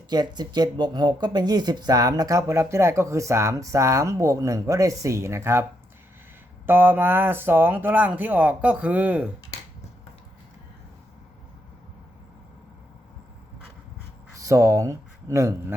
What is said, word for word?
เจ็ด สิบเจ็ดบวกหกก็เป็นยี่สิบสามนะครับผลลัพธ์ที่ได้ก็คือสาม สามบวกหนึ่งก็ได้สี่นะครับต่อมาสองตัวล่างที่ออกก็คือสอง หนึ่ง